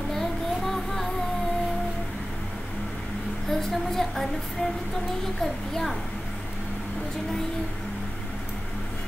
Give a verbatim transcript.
लग रहा है। तो उसने मुझे अनफ्रेंड तो नहीं कर दिया, मुझे ना ये